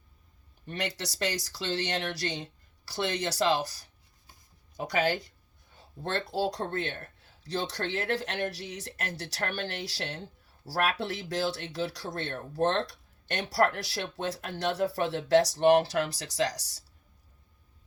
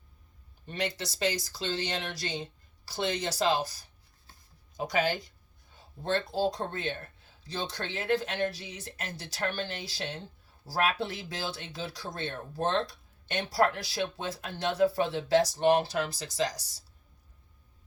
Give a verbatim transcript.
Make the space, clear the energy, clear yourself. Okay? Work or career. Your creative energies and determination rapidly build a good career. Work in partnership with another for the best long-term success.